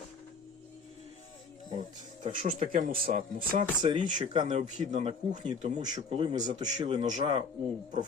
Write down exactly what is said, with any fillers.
От. Так що ж таке мусат? Мусат – це річ, яка необхідна на кухні, тому що коли ми заточили ножа у